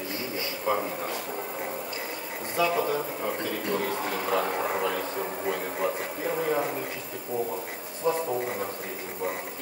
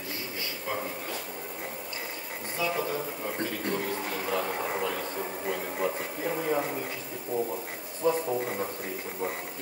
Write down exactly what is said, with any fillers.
и парни танцовки. С запада в территории Сталинграда прорвались воины двадцать первой армии Чистякова, с востока навстречу двадцать